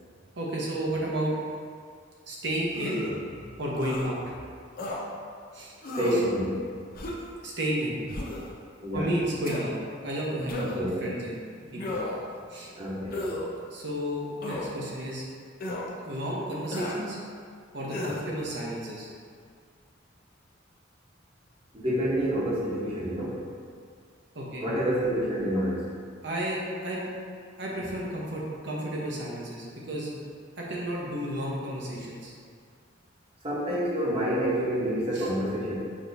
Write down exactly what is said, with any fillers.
Okay, so what about staying in or going out? Staying in. For me, it's going out. I love to hang out with friends and people. So, next question is long conversations or the comfortable silences? Depending on the situation, you know. Whatever Okay. situation demands. I I I prefer comfort comfortable silences because I cannot do long conversations. Sometimes your mind actually needs a conversation.